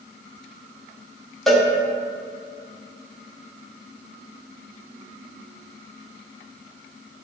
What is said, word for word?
(no speech)